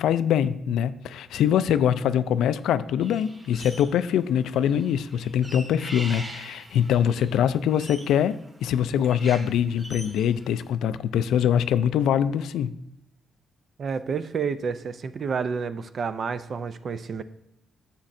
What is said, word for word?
faz bem, né? Se você gosta de fazer um comércio, cara, tudo bem. Isso é teu perfil, que nem eu te falei no início. Você tem que ter um perfil, né? Então, você traça o que você quer e se você gosta de abrir, de empreender, de ter esse contato com pessoas, eu acho que é muito válido, sim. É, perfeito. É, é sempre válido, né? Buscar mais formas de conhecimento